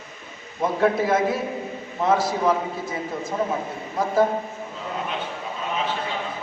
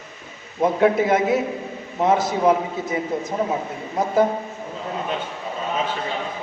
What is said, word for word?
ಒಗ್ಗಟ್ಟಿಗಾಗಿ ಮಹರ್ಷಿ ವಾಲ್ಮೀಕಿ ಜಯಂತ್ಯೋತ್ಸವ ಮಾಡ್ತೀವಿ. ಮತ್ತು